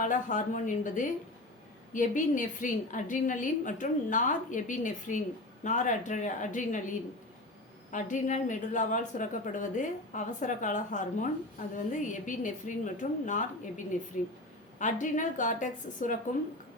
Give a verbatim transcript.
Hormone என்பது epinephrine, adrenaline மற்றும் நார் எபினெஃப்ரின், நார் அட்ர அட்ரினலின். அட்ரினல் மெடுலாவால் சுரக்கப்படுவது அவசர கால ஹார்மோன். அது வந்து எபினெஃப்ரின் மற்றும் நார் எபினெஃப்ரின். அட்ரினல் கார்டெக்ஸ் சுரக்கும்